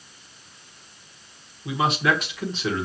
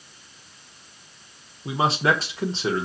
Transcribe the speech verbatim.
We must next consider